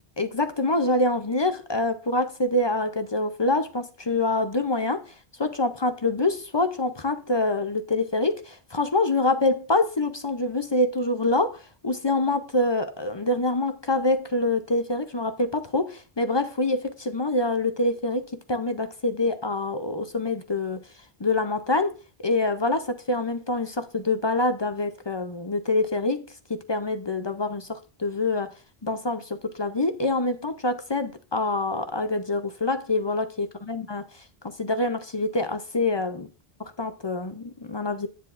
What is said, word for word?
Exactement, j'allais en venir. Euh, pour accéder à Agadir Oufella, je pense que tu as deux moyens. Soit tu empruntes le bus, soit tu empruntes euh, le téléphérique. Franchement, je ne me rappelle pas si l'option du bus elle est toujours là ou si on monte euh, dernièrement qu'avec le téléphérique. Je ne me rappelle pas trop. Mais bref, oui, effectivement, il y a le téléphérique qui te permet d'accéder à- au sommet de, de la montagne. Et euh, voilà, ça te fait en même temps une sorte de balade avec euh, le téléphérique, ce qui te permet de- d'avoir une sorte de vue euh, d'ensemble sur toute la ville et en même temps tu accèdes à, à Agadir Oufella qui est, voilà, qui est quand même euh, considérée une activité assez euh, importante euh, dans la vie.